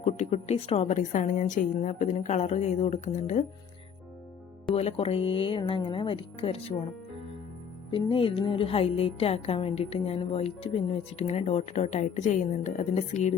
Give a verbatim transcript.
കുട്ടി കുട്ടി സ്ട്രോബെറീസാണ് ഞാൻ ചെയ്യുന്നത്. അപ്പോൾ ഇതിന് കളർ ചെയ്ത് കൊടുക്കുന്നുണ്ട്. ഇതുപോലെ കുറേ എണ്ണം അങ്ങനെ വരിക്ക് വരച്ച് പോകണം. പിന്നെ ഇതിനൊരു ഹൈലൈറ്റ് ആക്കാൻ വേണ്ടിയിട്ട് ഞാൻ വൈറ്റ് പെന്ന് വെച്ചിട്ട് ഇങ്ങനെ ഡോട്ട് ഡോട്ടായിട്ട് ചെയ്യുന്നുണ്ട്. അതിൻ്റെ സീഡ്